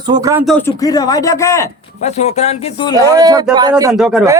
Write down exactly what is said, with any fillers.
છોકરાને તો સુખી રહેવાય દે કે છોકરાને કે તું ધંધો કરવા